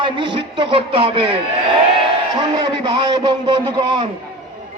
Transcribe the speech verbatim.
নিষিদ্ধ করতে হবে। সংগ্রামী ভাই এবং বন্ধুগণ,